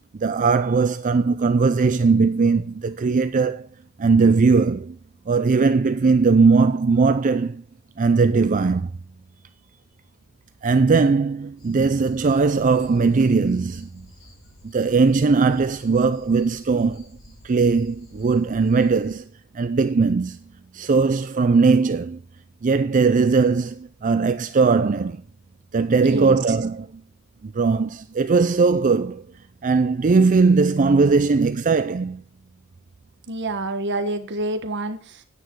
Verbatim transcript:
The art was con- conversation between the creator and the viewer, or even between the mor- mortal and the divine. And then there's a choice of materials. The ancient artists worked with stone, clay, wood, and metals and pigments sourced from nature, yet their results are extraordinary. The Yes. terracotta, bronze, it was so good. And do you feel this conversation exciting? Yeah, really a great one.